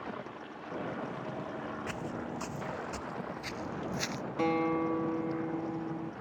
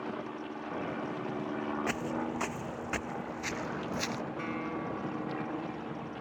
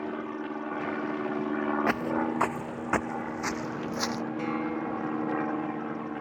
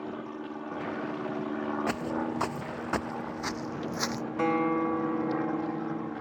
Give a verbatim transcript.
(no speech)